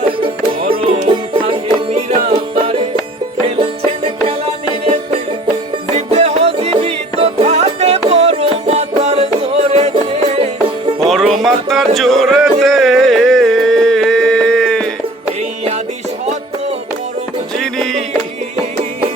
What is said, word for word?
মাতার জোরেতে এই আদি সত্য পরম যিনি